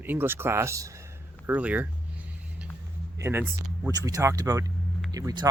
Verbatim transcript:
English class earlier, and then which we talked about. We talked.